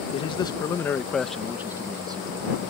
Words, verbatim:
It is this preliminary question which is the answer.